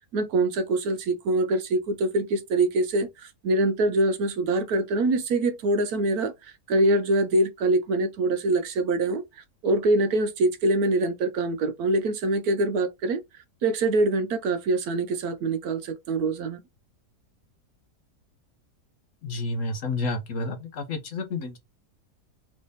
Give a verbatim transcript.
मैं कौन-सा कौशल सीखूँ? अगर सीखूँ तो फिर किस तरीके से निरंतर जो है उसमें सुधार करता रहूँ, जिससे कि थोड़ा-सा मेरा करियर जो है दीर्घकालिक बने, थोड़े-से लक्ष्य बड़े हों और कहीं न कहीं उस चीज़ के लिए मैं निरंतर काम कर पाऊँ। लेकिन समय की अगर बात करें तो एक से डेढ़ घंटा काफ़ी आसानी के साथ मैं निकाल सकता हूँ रोज़ाना। जी, मैं समझा आपकी बात। आपने काफ़ी अच्छे से अपनी दिनच